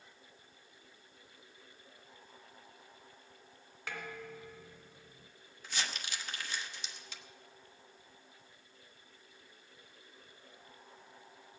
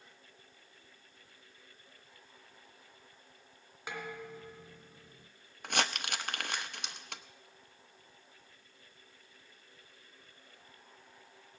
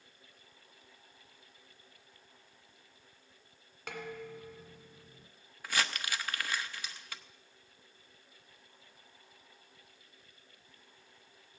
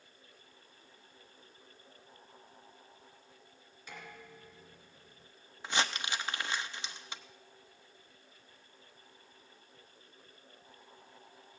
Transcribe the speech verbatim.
(no speech)